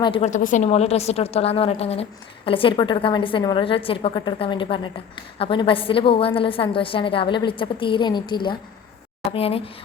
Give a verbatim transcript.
മാറ്റി കൊടുത്തപ്പോൾ സിനിമോൾ ഡ്രസ്സ് ഇട്ട് കൊടുത്തോളാം എന്ന് പറഞ്ഞിട്ട് അങ്ങനെ അല്ല ചെരുപ്പ് ഇട്ട് കൊടുക്കാൻ വേണ്ടി സിനിമോൾ ചെരുപ്പൊക്കെ ഇട്ട് കൊടുക്കാൻ വേണ്ടി പറഞ്ഞിട്ടാണ്. അപ്പോൾ ഇനി ബസ്സിൽ പോകുക എന്നുള്ളൊരു സന്തോഷമാണ്. രാവിലെ വിളിച്ചപ്പോൾ തീരെ എണീറ്റില്ല. അപ്പോൾ ഞാൻ